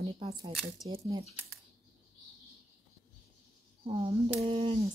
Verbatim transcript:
นี่ป้าใส่ไปเจ็ดเม็ดหอมแดง